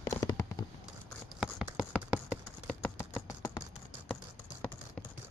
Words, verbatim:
(no speech)